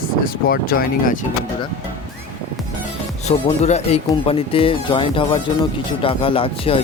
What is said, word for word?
Spot joining আছে বন্ধুরা। So বন্ধুরা এই কোম্পানিতে জয়েন্ট হওয়ার জন্য কিছু টাকা লাগছে।